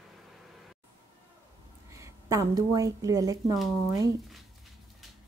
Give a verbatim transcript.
ตามด้วยเกลือเล็กน้อย